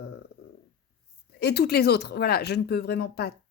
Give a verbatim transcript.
et toutes les autres. Voilà, je ne peux vraiment pas